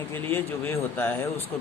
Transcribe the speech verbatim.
के लिए जो वे होता है उसको